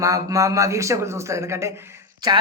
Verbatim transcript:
మా మా మా వీక్షకులు చూస్తారు. ఎందుకంటే